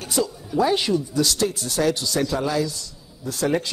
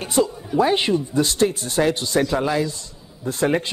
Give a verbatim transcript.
So why should the states decide to centralize the selection